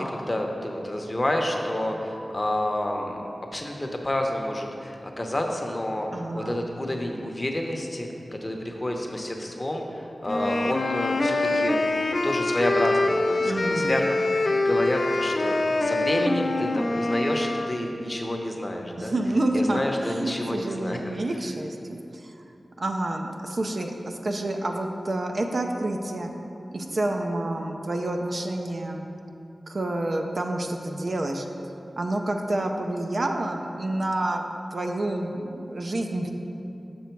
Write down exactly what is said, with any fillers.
когда ты вот развиваешь, что, ам, абсолютно это по-разному может оказаться, но вот Ага. этот уровень уверенности, который приходит с мастерством, а, он все-таки тоже своеобразный. То есть не зря Мгм. говорят, то что со временем ты там узнаешь, что ты ничего не знаешь, да. Ну Я да, знаю, что я к ничего не знаю. сожалению или к счастью. Ага, слушай, скажи, а вот, э, это открытие и в целом, ам, твое отношение к тому, что ты делаешь, оно как-то повлияло на твою жизнь